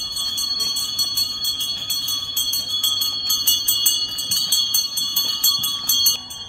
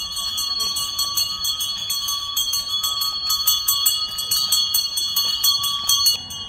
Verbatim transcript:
(no speech)